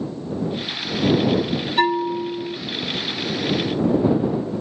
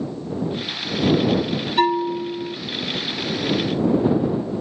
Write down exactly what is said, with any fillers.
(no speech)